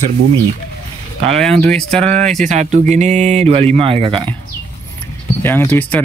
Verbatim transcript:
Bumi. Kalau yang twister isi satu gini dua puluh lima ya kakak. Yang twister